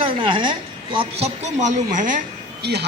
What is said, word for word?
करना है तो आप सबको मालूम है कि